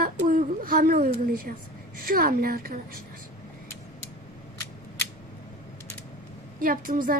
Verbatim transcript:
Uygu, hamle uygulayacağız. Şu hamle arkadaşlar. Yaptığımız